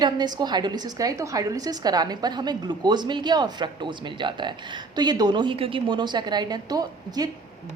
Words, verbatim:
हमने इसको हाइड्रोलिसिस कराई तो हाइड्रोलिसिस कराने पर हमें ग्लूकोज मिल गया और फ्रक्टोज मिल जाता है। तो ये दोनों ही क्योंकि मोनोसैकेराइड हैं तो ये